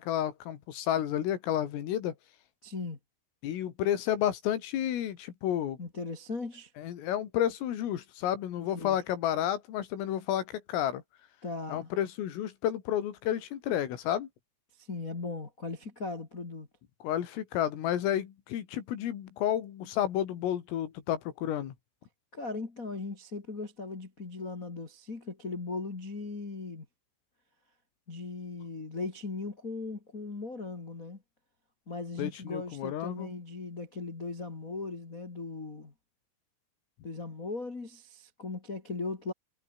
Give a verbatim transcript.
aquela Campos Sales ali, aquela avenida. Sim. E o preço é bastante, tipo... Interessante? É, é um preço justo, sabe? Não vou Sim. falar que é barato, mas também não vou falar que é caro. Tá. É um preço justo pelo produto que ele te entrega, sabe? Sim, é bom. Qualificado o produto. Qualificado. Mas aí, que tipo de... Qual o sabor do bolo tu, tu tá procurando? Cara, então, a gente sempre gostava de pedir lá na Docica aquele bolo de, de leite ninho com, com morango, né? Mas a gente Leite ninho com gosta morango? também de daquele Dois Amores, né? Do Dois Amores, como que é aquele outro lá?